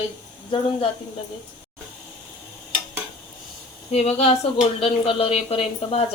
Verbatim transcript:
जळून जातील लगेच. हे बघा असं गोल्डन कलर येईपर्यंत भाजायचं.